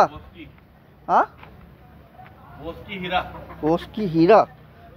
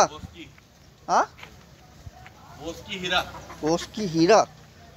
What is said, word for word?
हाँ, ओस्की हीरा। ओस्की हीरा